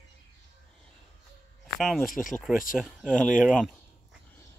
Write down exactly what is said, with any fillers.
I found this little critter earlier on